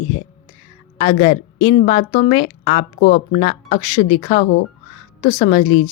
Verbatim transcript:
है। अगर इन बातों में आपको अपना अक्ष दिखा हो तो समझ लीजिए